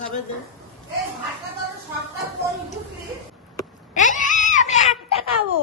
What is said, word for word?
খাবে যে এই ভাতটা তো সবটা কোন বুঝলি এই আমি একটা খাবো